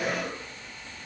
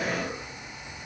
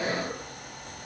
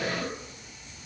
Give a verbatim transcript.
(no speech)